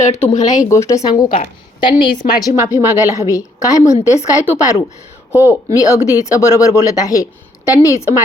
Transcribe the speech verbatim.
तर तुम्हाला एक गोष्ट सांगू का, त्यांनीच माझी माफी मागायला हवी. काय म्हणतेस काय तू पारू? हो, मी अगदीच बरोबर बोलत आहे. त्यांनीच